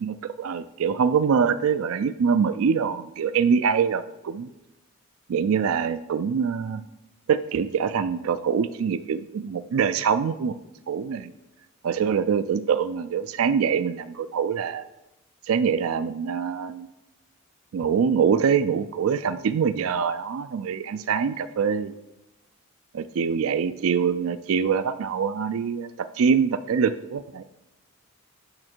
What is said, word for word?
Mà cậu, ờ, kiểu, hông có mơ tới, gọi là, giấc mơ Mỹ đồ, kiểu, N-B-A đồ, cũng dạng như là cũng, ơ, thích, kiểu, trở thành cầu thủ chuyên nghiệp, kiểu, một đời sống của một cầu thủ này. Hồi xưa là tui tưởng tượng là, kiểu, sáng dậy mình làm cầu thủ là sáng dậy là mình, ờ, ngủ ngủ tới ngủ ngủ tới tầm chín mười giờ đó, xong rồi đi ăn sáng cà phê, rồi chiều dậy, chiều, ờ, chiều là bắt đầu, ờ, đi tập gym, tập thể lực